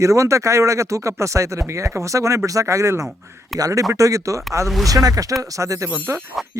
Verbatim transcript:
ಇರುವಂಥ ಕಾಯಿ ಒಳಗೆ ತೂಕ ಪ್ಲಸ್ ಆಯಿತು ನಿಮಗೆ, ಯಾಕೆ ಹೊಸ ಗೊನೆ ಬಿಡ್ಸೋಕೆ ಆಗಲಿಲ್ಲ ನಾವು. ಈಗ ಆಲ್ರೆಡಿ ಬಿಟ್ಟು ಹೋಗಿತ್ತು, ಅದನ್ನು ಉಳಿಸ್ಕೊಳಕ್ಕೆ ಅಷ್ಟೇ ಸಾಧ್ಯತೆ ಬಂತು.